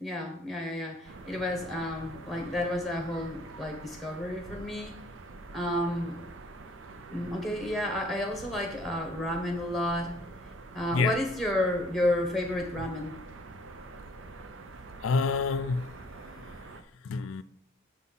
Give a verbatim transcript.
Yeah, yeah, yeah, yeah. It was um like that was a whole like discovery for me. Um, mm, okay, yeah, I, I also like uh, ramen a lot. Uh, Yeah. what is your your favorite ramen? Um.